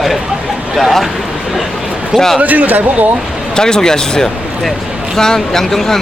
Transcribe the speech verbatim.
자, 돈 떨어지는 거 잘 보고 자기소개 하시세요. 네, 부산 양정산